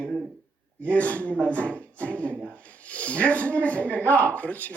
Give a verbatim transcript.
예수님만 생, 생명이야. 예수님이 생명이야. 그렇지.